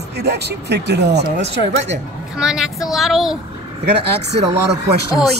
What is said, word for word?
It actually picked it up. So let's try it right there. Come on, Axolotl. I gotta ask it a lot of questions. Oh,